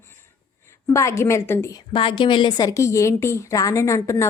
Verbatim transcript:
భాగ్యం వెళ్తుంది. భాగ్యం వెళ్ళేసరికి ఏంటి రానని అంటున్నావు